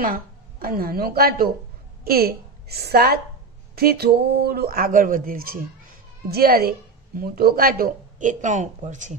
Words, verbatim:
આ નાનો કાંટો એ સાત થી થોડું આગળ વધેલ છે, જ્યારે મોટો કાંટો એ ત્રણ ઉપર છે।